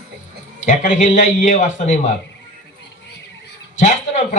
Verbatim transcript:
ఎక్కడికి వెళ్ళినా ఇయే వస్తున్నాయి. మాకు చేస్తున్నాం.